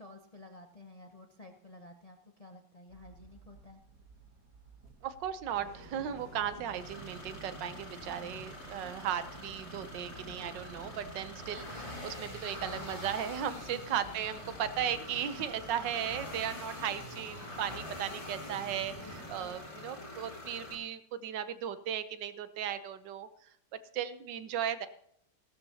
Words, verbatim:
Stalls पे लगाते हैं या रोड साइड पे लगाते हैं, आपको क्या लगता है ये हाइजीनिक होता है? ऑफ कोर्स नॉट वो कहाँ से हाइजीन मेंटेन कर पाएंगे बेचारे, अ, हाथ भी धोते हैं कि नहीं I don't know, but then still उसमें भी तो एक अलग मजा है। हम सिर्फ खाते हैं, हमको पता है कि ऐसा है, दे आर नॉट हाइजीन, पानी पता नहीं कैसा है, यू नो, फिर भी पुदीना भी धोते हैं कि नहीं धोते I don't know, but still we enjoy that.